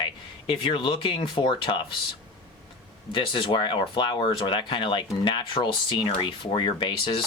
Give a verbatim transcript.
If you're looking for tufts, this is where, or flowers, or that kind of like natural scenery for your bases,